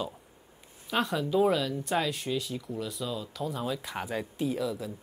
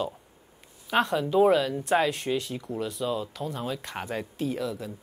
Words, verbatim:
那很多人在学习鼓的时候，通常会卡在第二跟